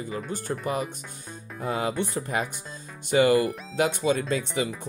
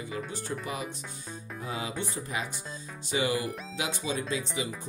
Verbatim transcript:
regular booster packs, uh, booster packs. So that's what it makes them